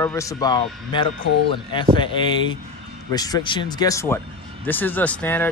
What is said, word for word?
nervous about medical and F A A restrictions, guess what? This is a standard